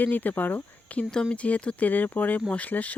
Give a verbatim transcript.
নিতে পারো, কিন্তু আমি যেহেতু তেলের পরে মশলার